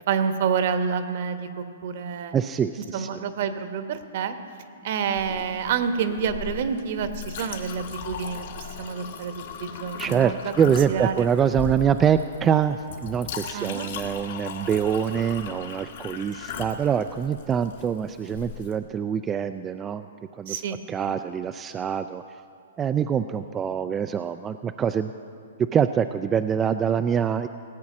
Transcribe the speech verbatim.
Fai un favore al al medico oppure, Eh sì, sì, insomma, sì. lo fai proprio per te. Ehm, anche in via preventiva ci sono delle abitudini che possiamo adottare tutti i giorni, no, Certo. da Io per esempio ecco considerare una cosa una mia pecca, non che sia Mh-mh. un un beone, no, un alcolista, però ecco ogni tanto, ma specialmente durante il weekend, no, che quando sto a Sì. casa rilassato, eh, mi compro un po', che ne so, ma ma cose più che altro ecco dipende da dalla mia